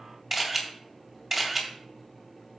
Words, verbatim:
(no speech)